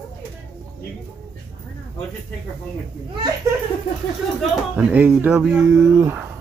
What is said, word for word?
You, I'll just take her home with me. An A E W.